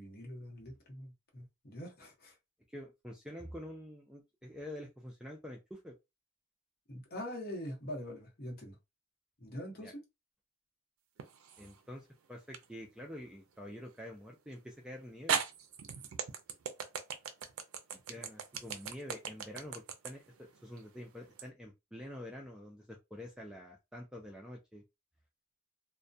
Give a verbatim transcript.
vinilo eran eléctricos, ¿ya? Es que funcionan con un, un era de los que funcionaban con enchufe. Ah, ya, ya, ya, vale, vale, ya entiendo. ¿Ya entonces? Ya. Entonces pasa que, claro, el caballero cae muerto y empieza a caer nieve. Quedan así como nieve en verano, porque están, eso es un detalle importante, están en pleno verano, donde se oscurece a las tantas de la noche.